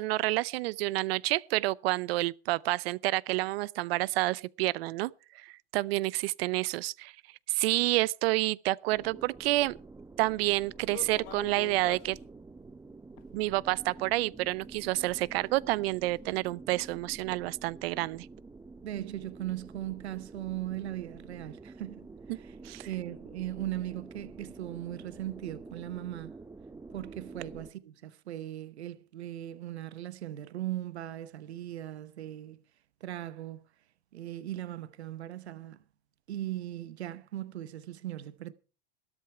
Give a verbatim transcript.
no relaciones de una noche, pero cuando el papá se entera que la mamá está embarazada se pierden, ¿no? También existen esos. Sí, estoy de acuerdo porque también crecer con la idea de que mi papá está por ahí, pero no quiso hacerse cargo, también debe tener un peso emocional bastante grande. De hecho, yo conozco un caso de la vida real. Eh, eh, un amigo que estuvo muy resentido con la mamá porque fue algo así, o sea, fue el- eh, una relación de rumba, de salidas, de trago, eh, y la mamá quedó embarazada y ya, como tú dices, el señor se perdió.